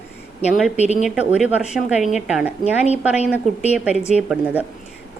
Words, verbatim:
ഞങ്ങൾ പിരിഞ്ഞിട്ട് ഒരു വർഷം കഴിഞ്ഞിട്ടാണ് ഞാൻ ഈ പറയുന്ന കുട്ടിയെ പരിചയപ്പെടുന്നത്.